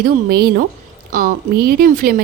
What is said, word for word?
ಇದು main medium flame